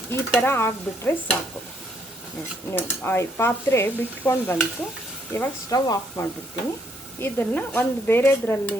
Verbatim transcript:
ಈ ಥರ ಆಗಿಬಿಟ್ರೆ ಸಾಕು. ಪಾತ್ರೆ ಬಿಟ್ಕೊಂಡು ಬಂತು. ಇವಾಗ ಸ್ಟವ್ ಆಫ್ ಮಾಡಿಬಿಡ್ತೀನಿ. ಇದನ್ನು ಒಂದು ಬೇರೆದ್ರಲ್ಲಿ